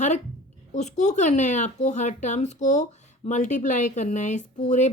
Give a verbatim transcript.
हर उसको करना है आपको, हर टर्म्स को मल्टीप्लाई करना है इस पूरे